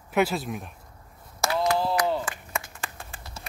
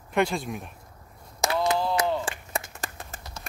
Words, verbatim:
펼쳐집니다.